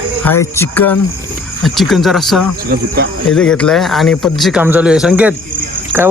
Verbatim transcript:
हा आहे चिकन, चिकनचा रस्सा इथे घेतलाय आणि पद्धतशीर काम चालू आहे. संकेत